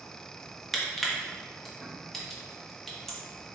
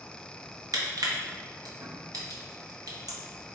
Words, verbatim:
(no speech)